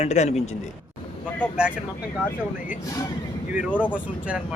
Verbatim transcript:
గా అనిపించింది. మొత్తం బ్యాక్ సైడ్ మొత్తం కార్సే ఉన్నాయి. ఇవి రోరో కోసం ఉంచారనమాట.